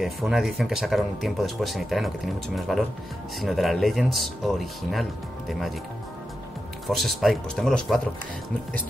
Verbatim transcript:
Fue una edición que sacaron un tiempo después en italiano, que tiene mucho menos valor, sino de la Legends original de Magic. Force Spike, pues tengo los cuatro. Esto